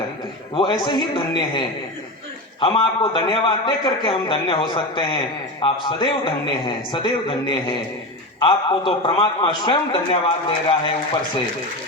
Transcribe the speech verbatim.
वो ऐसे ही धन्य हैं। हम आपको धन्यवाद दे करके हम धन्य हो सकते हैं। आप सदैव धन्य हैं, सदैव धन्य हैं। आपको तो परमात्मा स्वयं धन्यवाद दे रहा है ऊपर से।